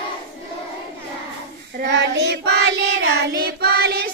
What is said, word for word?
रली पली रली पली